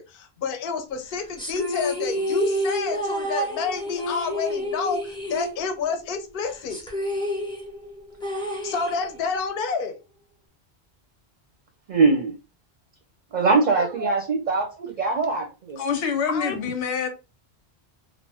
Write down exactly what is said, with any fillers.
But it was specific details that you said to him that made me already know that it was explicit. So that's that on that. Hmm. Because I'm trying to see how she thought too. Got her out of here. Oh, she really need to be mad.